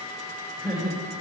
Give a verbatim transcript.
(no speech)